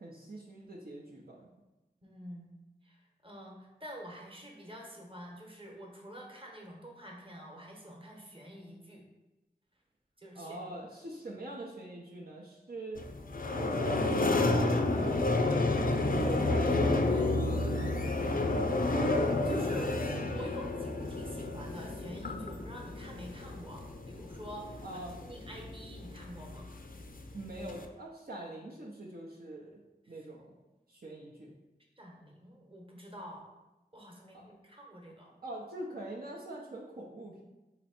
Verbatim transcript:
很唏嘘的结局吧。嗯。嗯，但我还是比较喜欢，就是我除了看那种动画片啊，我还喜欢看悬疑剧，就是悬疑。哦，是什么样的悬疑剧呢？是就是我有几部挺喜欢的悬疑剧，我不知道你看没看过，比如说呃《心啊，灵 I D》，你看过吗？没有啊，《闪灵》是不是就是那种悬疑剧？《闪灵》我不知道，我好像没没看过这个。哦，这可能应该算纯恐怖片。